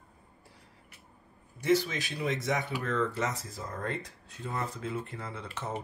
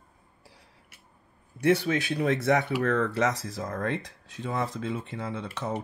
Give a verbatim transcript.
This way she know exactly where her glasses are, right? She don't have to be looking under the couch